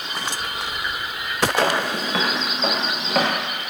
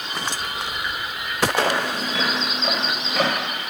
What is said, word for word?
(no speech)